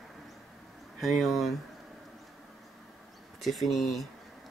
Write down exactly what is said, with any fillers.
Hang on. Tiffany.